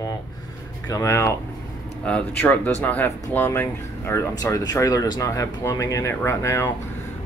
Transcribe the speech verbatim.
won't come out. Uh, the truck does not have plumbing, or I'm sorry, the trailer does not have plumbing in it right now.